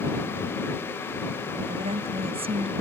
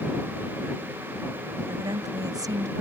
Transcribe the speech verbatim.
Branco assim.